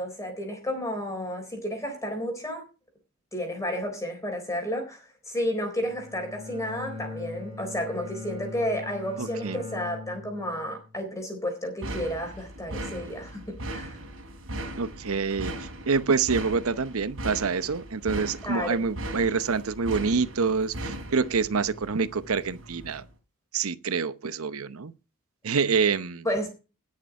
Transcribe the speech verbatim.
O sea, tienes como, si quieres gastar mucho, tienes varias opciones para hacerlo. Si no quieres gastar casi nada, también. O sea, como que siento que hay opciones que Ok, se adaptan como a- al presupuesto que quieras gastar ese día. ok. Eh, pues sí, en Bogotá también pasa eso. Entonces, como hay, Claro, muy, hay restaurantes muy bonitos, creo que es más económico que Argentina. Sí, creo, pues obvio, ¿no? Em, pues